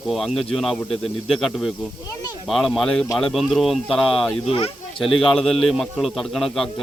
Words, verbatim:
ಹಂಗೆ ಜೀವನ ಆಗ್ಬಿಟ್ಟೈತೆ, ನಿದ್ದೆ ಕಟ್ಟಬೇಕು. ಭಾಳ ಮಳೆ ಮಳೆ ಬಂದರೂ ಒಂಥರ ಇದು, ಚಳಿಗಾಲದಲ್ಲಿ ಮಕ್ಕಳು ತಡ್ಕೊಳಕ್ಕಾಗ್ತಿಲ್ಲ.